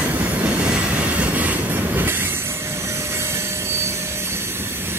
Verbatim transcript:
(no speech)